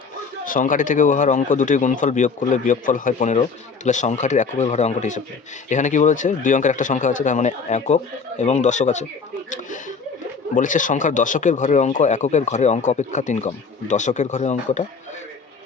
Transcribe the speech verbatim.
সংখ্যাটি থেকে উহার অঙ্ক দুটির গুণফল বিয়োগ করলে বিয়োগফল হয় পনেরো, তাহলে সংখ্যাটির এককের ঘরে অঙ্কটি হিসাব করে। এখানে কি বলেছে, দুই অঙ্কের একটা সংখ্যা আছে, তার মানে একক এবং দশক আছে। বলেছে সংখ্যার দশকের ঘরের অঙ্ক এককের ঘরের অঙ্ক অপেক্ষা তিন কম। দশকের ঘরের অঙ্কটা